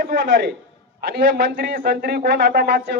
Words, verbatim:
होणार आहे आणि हे मंत्री संत्री कोण आता मागचे